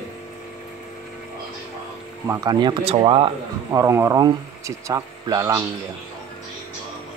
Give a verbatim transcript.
Makannya kecoa, orong-orong, cicak, belalang ya.